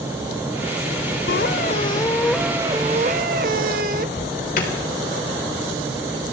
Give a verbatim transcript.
(no speech)